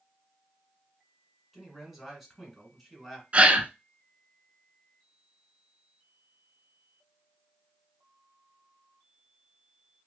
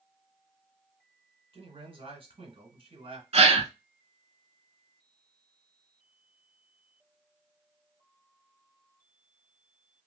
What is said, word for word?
Jenny Wren's eyes twinkled and she laughed.